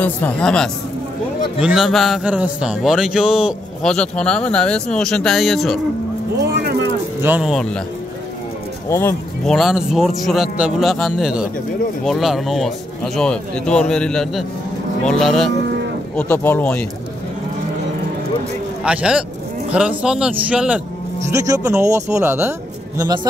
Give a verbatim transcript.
Qirg'iziston hammasi. Bundan baqa Qirg'iziston. Boringki u hojatxonami, navesmi o'shan tagiga cho'r. Jonivorlar. Oma bolani zo'r tushiradi-da, bular qandaydir? Bolalar novoz, ajoyib. E'tibor beringlar-da. Bolalari o'ta polvon. Aka, Qirg'izistondan tushganlar juda ko'p novoz bo'ladi. Nima